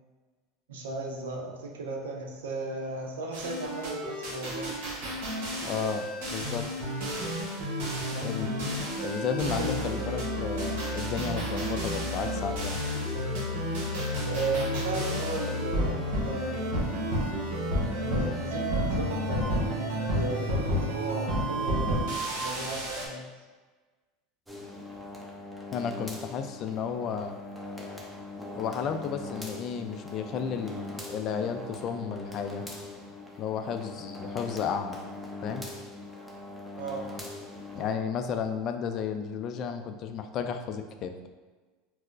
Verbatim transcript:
مش عايز افتكرها تاني، بس آه، صراحة شايف عمال الموضوع. اه بالظبط. ال- زائد ان عندك خلي بالك آه، الدنيا متلخبطه برضه عكس عندنا. آه، مش عارف هو ال- انا كنت حاسس ان هو هو حلاوته بس ان ايه مش بيخلي ال- العيال تصم الحاجه، اللي هو حفظ حفظ اعمى، فاهم؟ اه يعني مثلا مادة زي الجيولوجيا ما كنتش محتاج احفظ الكتاب،